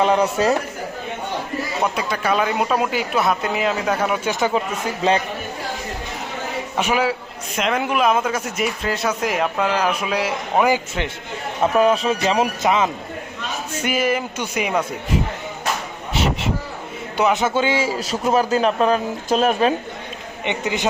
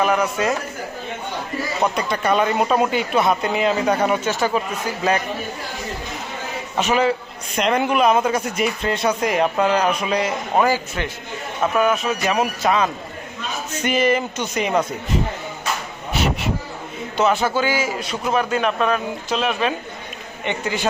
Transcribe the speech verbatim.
Colour আছে, প্রত্যেকটা কালারই মোটামুটি একটু হাতে নিয়ে আমি দেখানোর চেষ্টা করতেছি। ব্ল্যাক আসলে সেভেনগুলো আমাদের কাছে যেই ফ্রেশ আছে আপনারা আসলে অনেক ফ্রেশ, আপনারা আসলে যেমন চান সেম টু সেম আছে। তো আশা করি শুক্রবার দিন আপনারা চলে আসবেন একত্রিশ